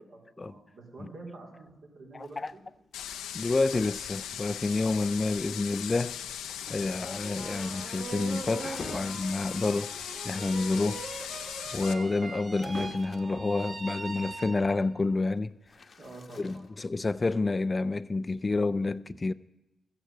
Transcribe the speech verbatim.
آه. بس هو انت ينفع اصلا تسافر هناك دلوقتي؟ دلوقتي لسه، ولكن يوما ما بإذن الله هي- يعني سيتم الفتح وإن هنقدروا إن إحنا نزوروه. و- وده من أفضل الأماكن إن إحنا نروحوها بعد ما لفينا العالم كله يعني. اه طبعا. وس- وسافرنا إلى أماكن كتيرة وبلاد كتير.